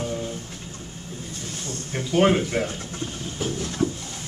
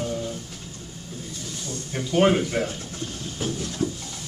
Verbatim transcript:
uh, employment value.